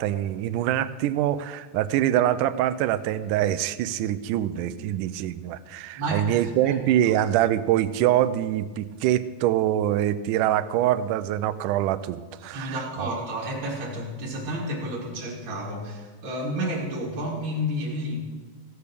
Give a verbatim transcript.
stai in un attimo, la tiri dall'altra parte, la tenda e si, si richiude. Che dici, ma ai Ma miei tempi andavi con i chiodi, picchetto e tira la corda, se no crolla tutto. sono d'accordo, è perfetto, è esattamente quello che cercavo. Eh, magari dopo mi invii il link